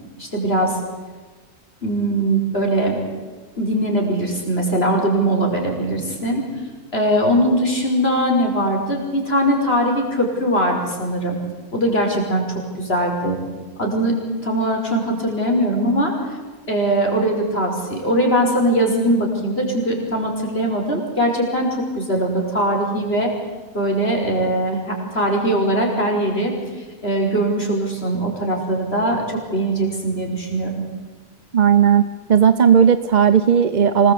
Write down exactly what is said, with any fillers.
İşte biraz, ımm, böyle dinlenebilirsin mesela, orada bir mola verebilirsin. Eee, onun dışında ne vardı? Bir tane tarihi köprü vardı sanırım. O da gerçekten çok güzeldi. Adını tam olarak şu an hatırlayamıyorum ama, eee, orayı da tavsiye orayı ben sana yazayım bakayım da çünkü tam hatırlayamadım. Gerçekten çok güzel o da tarihi ve böyle, eee, he tarihi olarak her yeri, eee, görmüş olursun. O tarafları da çok beğeneceksin diye düşünüyorum. Aynen. Ya, zaten böyle tarihi, eee, alan